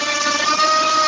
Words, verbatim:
(no speech)